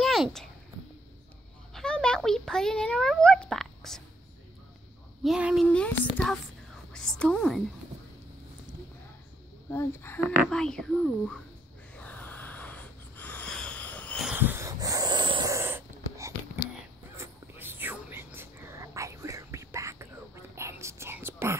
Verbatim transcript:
ain't. How about we put it in a rewards box? Yeah, I mean, this stuff was stolen. Well, I don't know by who. Humans, I will be back with instant power.